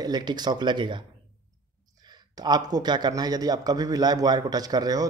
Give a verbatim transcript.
Electric shock लगेगा। तो आपको क्या करना है, यदि आप कभी भी लाइव वायर को टच कर रहे हो